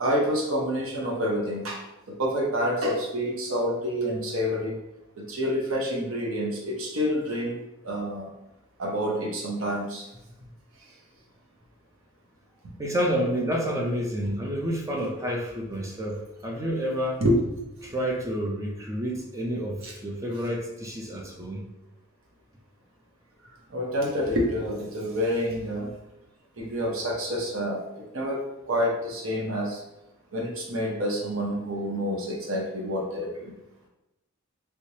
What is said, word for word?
Uh, it was combination of everything. The perfect balance of sweet, salty, and savory with really fresh ingredients. It still dream uh, about it sometimes. It sounds amazing. That sounds amazing. I'm a huge fan of Thai food myself. Have you ever tried to recreate any of your favorite dishes at home? I attempted it uh, with a varying uh, degree of success. Uh, it never quite the same as when it's made by someone who knows exactly what they're doing.